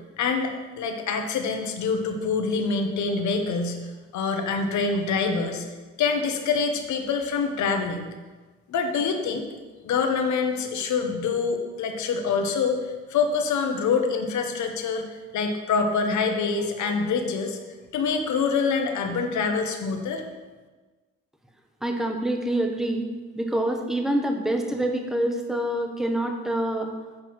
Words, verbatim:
And like accidents due to poorly maintained vehicles or untrained drivers can discourage people from traveling. But do you think governments should do like should also focus on road infrastructure like proper highways and bridges to make rural and urban travel smoother? I completely agree because even the best vehicles uh, cannot uh,